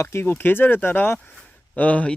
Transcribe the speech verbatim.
바뀌고 계절에 따라 어, 이